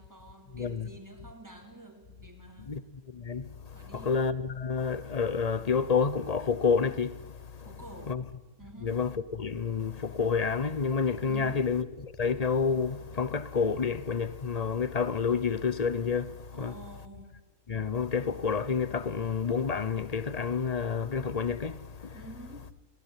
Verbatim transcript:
điều Vâng. gì nếu không đáng được để mà Disneyland. mà Hoặc đi? là ở, ở Kyoto cũng có phố cổ này chị. Phố cổ. Vâng. Ừ. Dạ vâng, phố cổ phố cổ Hội An ấy, nhưng mà những căn nhà thì đương nhiên xây theo phong cách cổ điển của Nhật, mà người ta vẫn lưu giữ từ xưa đến giờ. Ồ, Vâng. Dạ, vâng, trên phố cổ đó thì người ta cũng buôn bán những cái thức ăn ờ, truyền thống của Nhật ấy. ừ.